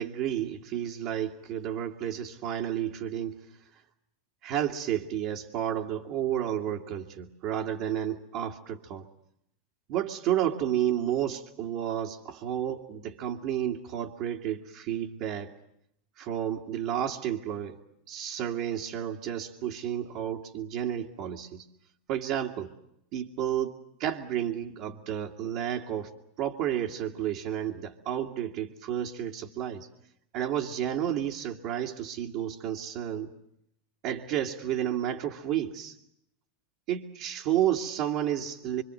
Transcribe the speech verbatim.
Agree, it feels like uh, the workplace is finally treating health safety as part of the overall work culture rather than an afterthought. What stood out to me most was how the company incorporated feedback from the last employee survey instead of just pushing out generic policies. For example, people kept bringing up the lack of proper air circulation and the outdated first aid supplies. And I was genuinely surprised to see those concerns addressed within a matter of weeks. It shows someone is